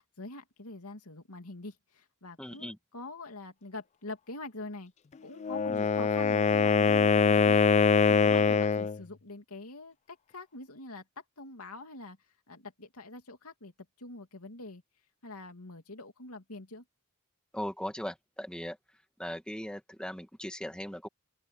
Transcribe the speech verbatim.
giới hạn cái thời gian sử dụng màn hình đi, và Ừm, cũng ừm. có, gọi là, gập lập kế hoạch rồi này, cũng có một chút khó khăn là khi bạn lên mạng xã hội ấy, thì có vẻ như bạn phải sử dụng đến cái cách khác, ví dụ như là tắt thông báo hay là, à, đặt điện thoại ra chỗ khác để tập trung vào cái vấn đề, hay là mở chế độ không làm phiền chưa? Ồ, có chứ bạn. Tại vì, à, là cái, a thực ra mình cũng chia sẻ thêm là cũng